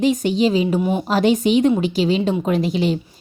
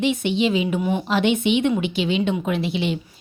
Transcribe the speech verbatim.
எதை செய்ய வேண்டுமோ அதை செய்து முடிக்க வேண்டும் குழந்தைகளே.